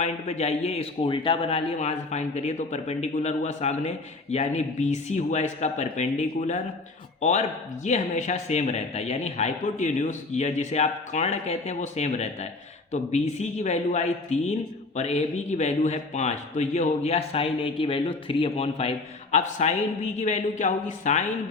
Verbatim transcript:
Point पे जाइए, इसको उल्टा बना लिए, वहाँ से फाइंड करिए। तो परपेंडिकुलर हुआ सामने, यानी बी सी हुआ इसका परपेंडिकुलर, और ये हमेशा सेम रहता है, यानी हाइपोटेन्यूज या जिसे आप कर्ण कहते हैं वो सेम रहता है। तो बी सी की वैल्यू आई तीन और ए बी की वैल्यू है पाँच, तो ये हो गया साइन ए की वैल्यू थ्री अपॉन फाइव। अब साइन बी की वैल्यू क्या होगी, साइन